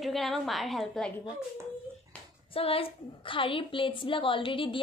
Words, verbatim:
সেইটো কাৰণে আমাক মাৰ হেল্প লাগিব। সো গাইজ খাৰীৰ প্লেটছবিলাক অলৰেডি দিয়া